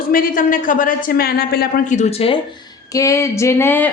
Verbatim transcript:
રોઝમેરી તમને ખબર જ છે, મેં આના પહેલાં પણ કીધું છે કે જેને